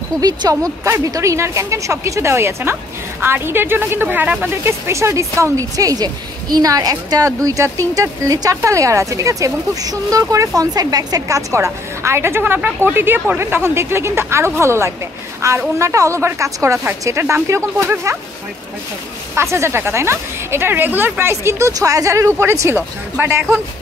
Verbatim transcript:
খুবই চমৎকার, ভিতরে ইনার ক্যান ক্যান সবকিছু দেওয়াই আছে না। আর ঈদের জন্য কিন্তু ভাইরা আপনাদেরকে স্পেশাল ডিসকাউন্ট দিচ্ছে। এই যে ইনার একটা দুইটা তিনটা চারটা লেয়ার আছে, ঠিক আছে, এবং খুব সুন্দর করে ফ্রন্ট সাইড ব্যাক সাইড কাজ করা। আর এটা যখন আপনার কোটি দিয়ে পরবেন তখন দেখলে কিন্তু আরো ভালো লাগবে। আর ওড়নাটা অল ওভার কাজ করা থাকছে। এটার দাম কিরকম পড়বে ভাইয়া? পাঁচ হাজার টাকা, তাই না? এটার রেগুলার প্রাইস কিন্তু ছয় হাজারের উপরে ছিল, বাট এখন